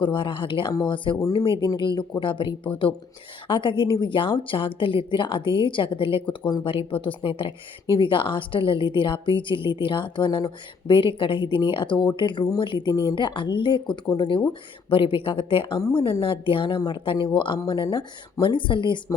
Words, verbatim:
ಗುರುವಾರ ಆಗಲಿ ಅಮಾವಾಸ್ಯೆ ಹುಣ್ಣಿಮೆ ದಿನಗಳಲ್ಲೂ ಕೂಡ ಬರೀಬೋದು. ಹಾಗಾಗಿ ನೀವು ಯಾವ ಜಾಗದಲ್ಲಿ ಇರ್ತೀರಾ ಅದೇ ಜಾಗದಲ್ಲೇ ಕುತ್ಕೊಂಡು ಬರೀಬೋದು ಸ್ನೇಹಿತರೆ. ನೀವೀಗ ಹಾಸ್ಟೆಲಲ್ಲಿದ್ದೀರಾ, ಪಿ ಜಿಲಿದ್ದೀರಾ, ಅಥವಾ ನಾನು ಬೇರೆ ಕಡೆ ಇದ್ದೀನಿ ಅಥವಾ ಹೋಟೆಲ್ ರೂಮಲ್ಲಿದ್ದೀನಿ ಅಂದರೆ ಅಲ್ಲೇ ಕೂತ್ಕೊಂಡು ನೀವು ಬರಿಬೇಕಾಗುತ್ತೆ. ಅಮ್ಮನನ್ನು ಧ್ಯಾನ ಮಾಡ್ತಾ ನೀವು ಅಮ್ಮನನ್ನು ಮನಸ್ಸಲ್ಲಿ